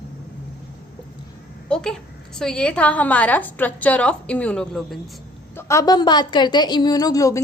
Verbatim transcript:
Okay, सो ये था हमारा स्ट्रक्चर ऑफ इम्यूनोग्लोबिन्स। तो अब हम बात करते हैं इम्यूनोग्लोबिन